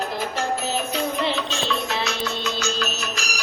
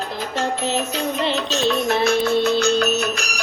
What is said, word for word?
सुबह की नहीं